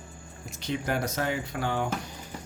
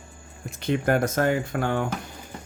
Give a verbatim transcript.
let's keep that aside for now.